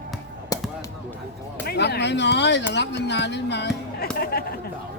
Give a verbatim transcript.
ไม่เหนื่อยรักน้อยๆแต่รักนานๆได้ไหม